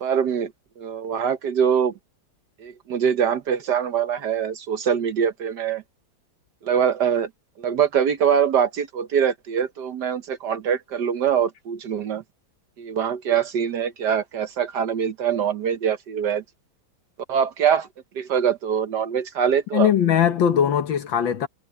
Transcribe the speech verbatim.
पर म अ, वहाँ के जो एक मुझे जान-पहचान वाला है सोशल मीडिया पे मैं लगभग अ, लगभग कभी-कभार बातचीत होती रहती है, तो मैं उनसे कॉन्टैक्ट कर लूँगा और पूछ लूँगा कि वहाँ क्या सीन है, क्या कैसा खाना मिलता है नॉन-वेज या फिर वेज? तो आप क्या प्रेफ़र करते हो? नॉन-वेज खा लेते हो नहीं, नहीं, आप? मैं तो दोनों चीज़ खा लेता